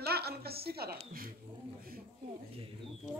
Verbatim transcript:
La anu kasih sekarang.